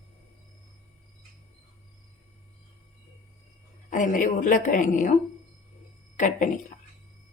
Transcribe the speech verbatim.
அதேமாதிரி உருளைக்கிழங்கையும் கட் பண்ணிக்கலாம்.